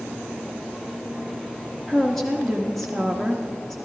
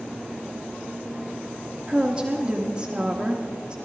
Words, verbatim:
Her attendance, however,